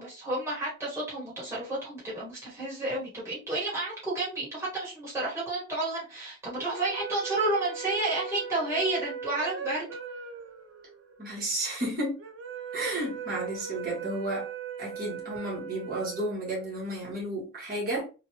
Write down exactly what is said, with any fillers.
بس هُم حتى صوتهم وتصرفاتهم بتبقى مستفزة أوي، طَب أنتم إيه اللي مقعّدكم جنبي؟ أنتم حتى مش مستريح لكم إن أنتم تقعدوا هنا، طَب ما تروحوا في أي حتة وانشروا رومانسية يا أخي أنت وهي، ده أنتم عالم برد. معلش معلش بجد هو أكيد هُم بيبقوا قصدهم بجد إن هُم يعملوا حاجة